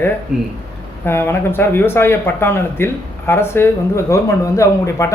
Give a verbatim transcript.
வணக்கம் சார். விவசாய பட்டா நிலத்தில் அரசு வந்து கவர்மெண்ட் வந்து அவங்களுடைய பட்டா